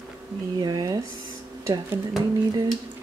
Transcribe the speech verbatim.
Yes, definitely needed.